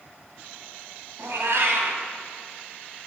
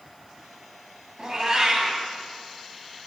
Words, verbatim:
(no speech)